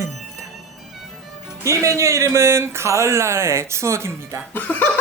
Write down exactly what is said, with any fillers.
이 메뉴의 이름은 가을날의 추억입니다.